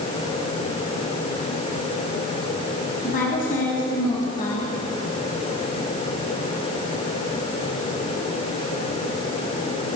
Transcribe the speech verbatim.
The Bible says to multiply.